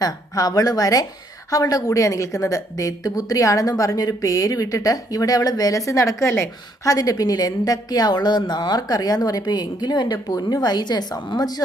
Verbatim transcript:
ആ അവള് വരെ അവളുടെ കൂടെയാണ് നിൽക്കുന്നത്. ദത്തുപുത്രിയാണെന്നും പറഞ്ഞൊരു പേര് വിട്ടിട്ട് ഇവിടെ അവൾ വിലസി നടക്കുകയല്ലേ. അതിൻ്റെ പിന്നിൽ എന്തൊക്കെയാ ഉള്ളതെന്ന് ആർക്കറിയാന്ന് പറഞ്ഞപ്പോൾ എങ്കിലും എൻ്റെ പൊന്നു വൈജയെ സമ്മതിച്ചു